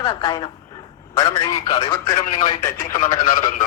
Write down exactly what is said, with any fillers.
വെക്കാനോ? മാഡം ഈ കറിവെക്കലും നിങ്ങൾ ഈ ടച്ചിങ്സും തമ്മിൽ എന്താണ് ബന്ധം?